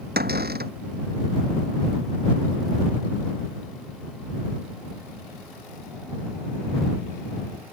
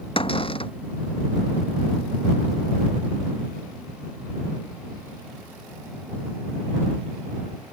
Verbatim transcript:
(no speech)